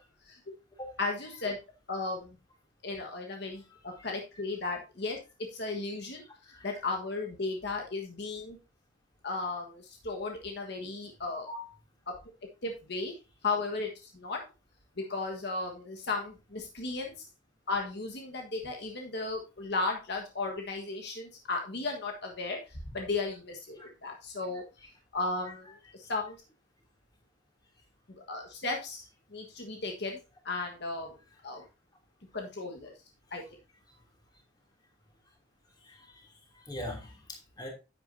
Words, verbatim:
As you said, um, in a, in a very uh, correct way, that yes, it's an illusion that our data is being um, stored in a very uh, a protective way. However, it's not, because um, some miscreants are using that data. Even the large, large organizations, uh, we are not aware, but they are misusing that. So, um, some uh, steps needs to be taken, and uh, uh, to control this, I think. Yeah, I